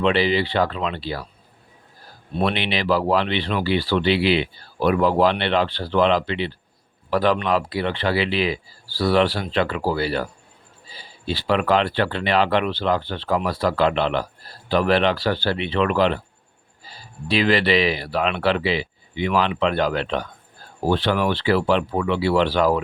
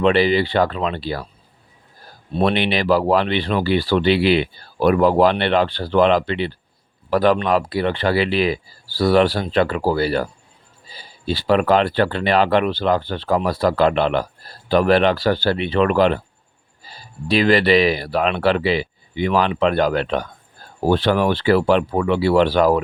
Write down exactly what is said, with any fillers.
बड़े वेग से आक्रमण किया। मुनि ने भगवान विष्णु की स्तुति की और भगवान ने राक्षस द्वारा पीड़ित पद्मनाभ की रक्षा के लिए सुदर्शन चक्र को भेजा। इस प्रकार चक्र ने आकर उस राक्षस का मस्तक काट डाला। तब वह राक्षस शरीर छोड़कर दिव्य देह धारण करके विमान पर जा बैठा। उस समय उसके ऊपर फूलों की वर्षा हो